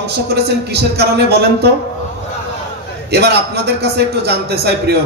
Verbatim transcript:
ধ্বংস করেছেন কিসের কারণে বলেন তো? এবার আপনাদের কাছে একটু জানতে চাই প্রিয়